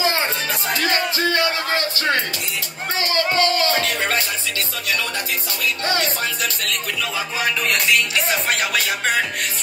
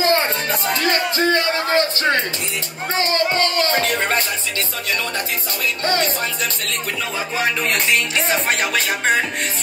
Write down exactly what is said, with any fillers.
Yeti anniversary. Noah Power. When you rise and see the sun, you know that it's a win. These fans them selling with Noah. Go and do your thing. It's a fire where you burn.